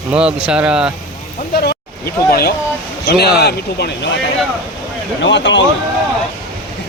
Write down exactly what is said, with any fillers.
મગ સારા મીઠું પાણી હો મીઠું પાણી નવા તળાવ